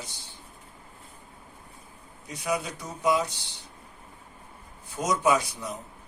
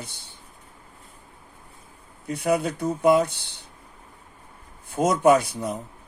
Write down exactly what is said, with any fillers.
These are the two parts, four parts now.